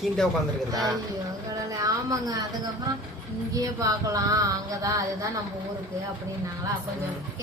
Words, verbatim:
கீழே உட்காந்துருக்குதா? ஐயோ கடவுளே, ஆமாங்க. அதுக்கப்புறம் இங்கேயே பார்க்கலாம், அங்கதான் அதுதான் நம்ம ஊருக்கு அப்படின்னாங்களா. கொஞ்சம்